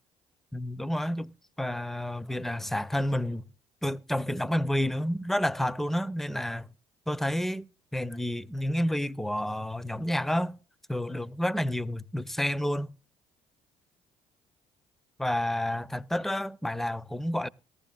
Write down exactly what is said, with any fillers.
Ừ, đúng rồi á. Và việc là xả thân mình tôi, trong việc đóng em vê nữa rất là thật luôn á, nên là tôi thấy hèn gì những em vê của nhóm nhạc á thường được rất là nhiều người được xem luôn. Và thành tích á bài nào cũng gọi